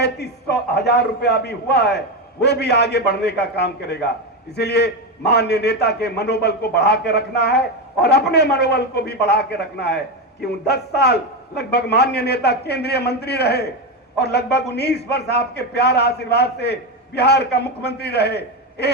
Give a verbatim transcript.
पैंतीस सौ हजार रुपया भी हुआ है, वो भी आगे बढ़ने का काम करेगा। इसलिए माननीय नेता के मनोबल को बढ़ा के रखना है और अपने मनोबल को भी बढ़ा के रखना है कि उन दस साल लगभग माननीय नेता केंद्रीय मंत्री रहे और लगभग उन्नीस वर्ष आपके प्यार आशीर्वाद से बिहार का मुख्यमंत्री रहे।